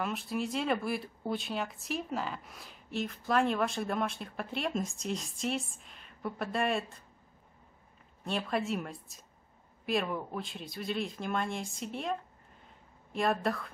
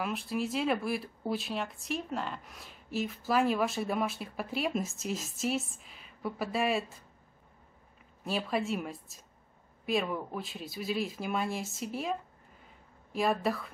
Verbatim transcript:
потому что неделя будет очень активная, и в плане ваших домашних потребностей здесь выпадает необходимость в первую очередь уделить внимание себе и отдохнуть.